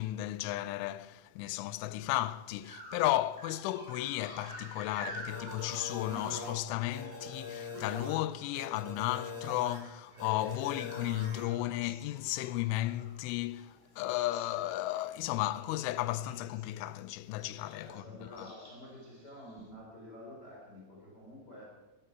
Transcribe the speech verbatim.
del genere ne sono stati fatti, però questo qui è particolare perché tipo ci sono spostamenti da luoghi ad un altro, o voli con il drone, inseguimenti, uh, insomma cose abbastanza complicate da girare con